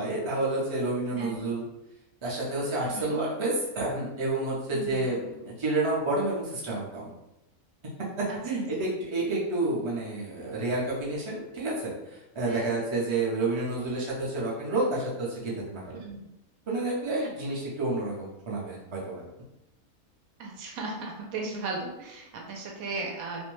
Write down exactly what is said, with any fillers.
হয় তাহলে হচ্ছে রবীন্দ্র হ্যাঁ। নজরুল, তার সাথে হচ্ছে আর্টসেল হুম। ওয়ার্কবেস এবং হচ্ছে যে চিলড্রেন অফ বডম এবং সিস্টেম অফ ডাউন। আচ্ছা, আচ্ছা। এটা একটু এইটা একটু মানে রেয়ার কম্বিনেশন, ঠিক আছে? অ্যা দেখা হ্যাঁ। যাচ্ছে যে রবীন্দ্র নজরুলের সাথে হচ্ছে রক এন্ড রোল, তার সাথে হচ্ছে গীতাত নাটক। হুম। শুনে দেখলে আচ্ছা। জিনিসটা একটু অন্যরকম শোনাবে হয়তোবা। আচ্ছা, বেশ ভালো। আপনার সাথে আ